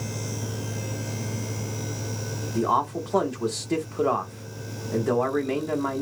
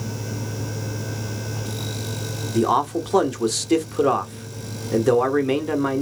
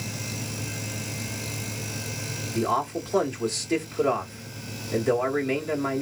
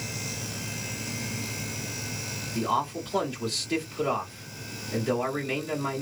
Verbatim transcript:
The awful plunge was stiff put off, and though I remained on my